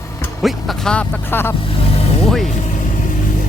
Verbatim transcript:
เฮ้ยตะขาบตะขาบโอ้ย